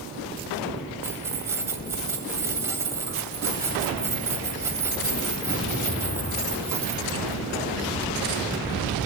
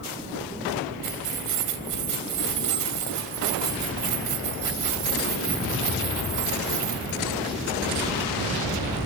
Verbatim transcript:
(no speech)